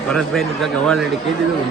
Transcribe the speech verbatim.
પરેશભાઈ નું કાંઈ હવાલે કહી દીધું.